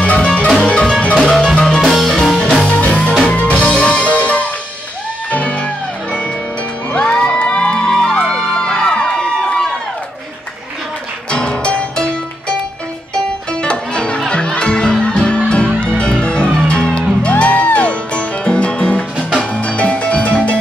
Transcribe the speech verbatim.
(no speech)